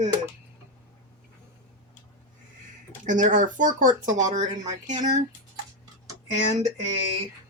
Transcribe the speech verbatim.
Good. And there are four quarts of water in my canner and a